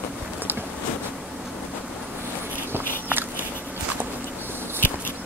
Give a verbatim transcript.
(no speech)